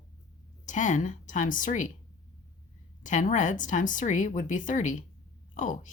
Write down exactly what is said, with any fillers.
ten times three. ten reds times three would be thirty. Oh,